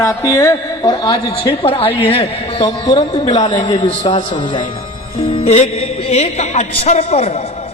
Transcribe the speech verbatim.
आती है और आज छह पर आई है तो हम तुरंत मिला लेंगे, विश्वास हो जाएगा। एक एक अक्षर पर